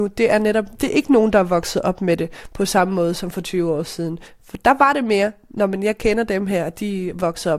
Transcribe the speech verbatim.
Det er netop, det er ikke nogen, der er vokset op med det på samme måde som for tyve år siden. For der var det mere, når man, jeg kender dem her, de voksede op